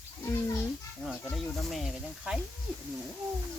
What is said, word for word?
อืมหน่อยก็ได้อยู่น้ำแม่ก็ยังไข่อยู่